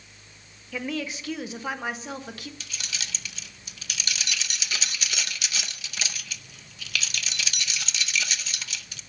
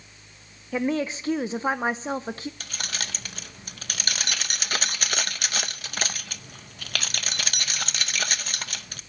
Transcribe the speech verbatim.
Can me excuse if I myself accuse...